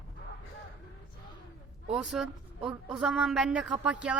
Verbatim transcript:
Olsun. O, o zaman ben de kapak yalan